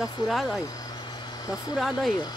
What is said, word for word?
Tá furado aí. Tá furado aí, ó.